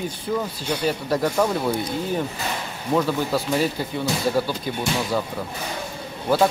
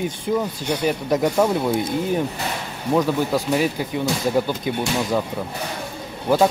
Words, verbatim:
И все, сейчас я это доготавливаю, и можно будет посмотреть, какие у нас заготовки будут на завтра. Вот так.